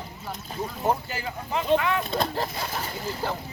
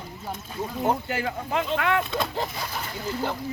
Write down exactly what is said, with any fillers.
Một chạy bác tám.